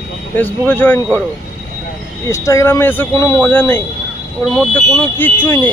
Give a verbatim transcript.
ফেসবুকে জয়েন করো, ইনস্টাগ্রামে এসে কোনো মজা নেই, ওর মধ্যে কোনো কিচ্ছুই নেই।